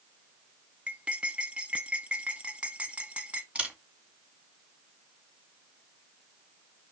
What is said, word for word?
(no speech)